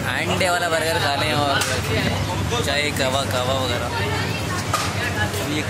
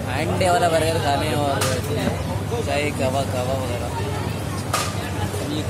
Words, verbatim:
अंडे वाला बर्गर खा लें और चाय कहवा कहवा वगैरह। ये